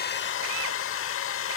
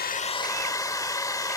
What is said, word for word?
(no speech)